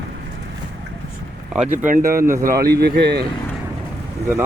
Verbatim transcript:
ਅੱਜ ਪਿੰਡ ਨਸਰਾਲੀ ਵਿਖੇ